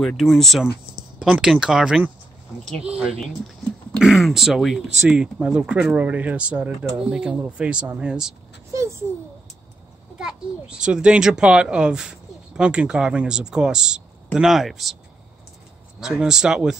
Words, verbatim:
We're doing some pumpkin carving. Pumpkin carving. So we see my little critter over here started uh, making a little face on his. It got ears. So the danger part of pumpkin carving is, of course, the knives. Nice. So we're going to start with